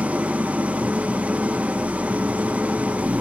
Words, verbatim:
(no speech)